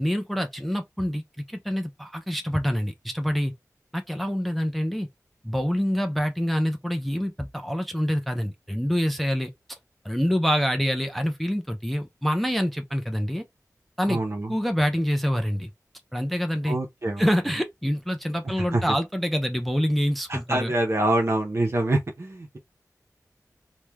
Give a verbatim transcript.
నేను కూడా చిన్నప్పటి క్రికెట్ అనేది బాగా ఇష్టపడ్డానండి. ఇష్టపడి నాకెలా ఉండేదంటే అండి, బౌలింగా, బ్యాటింగా అనేది కూడా ఏమి పెద్ద ఆలోచన ఉండేది కాదండి. రెండు ఎసేయాలి, రెండు బాగా ఆడేయాలి అనే ఫీలింగ్ తోటి మా అన్నయ్య అని చెప్పాను కదండీ! తను అవును. ఎక్కువగా బ్యాటింగ్ చేసేవారండి. ఇప్పుడు అంతే కదండీ! ఓకే. ఓకే. ఇంట్లో చిన్న పిల్లలుంటే ఆళ్ళతోటే కదండీ బౌలింగ్ ఏయించుకుంటారు. అదే. అదే. అవునవును. నిజమే.